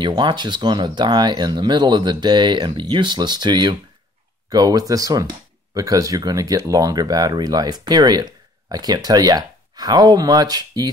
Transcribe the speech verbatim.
your watch is going to die in the middle of the day and be useless to you, go with this one because you're going to get longer battery life, period. I can't tell you how much each